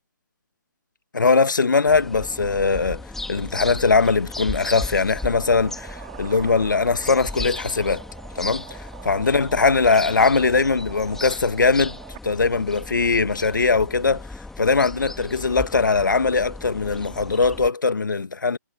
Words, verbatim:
يعني هو نفس المنهج بس آه، الامتحانات العملي بتكون اخف. يعني احنا مثلا اللي هم اللي انا اصلا في كليه حاسبات، تمام. فعندنا امتحان الع- العملي دايما بيبقى مكثف جامد، دايما بيبقى فيه مشاريع وكده. فدايما عندنا التركيز الاكتر على العملي اكتر من المحاضرات واكتر من الامتحان.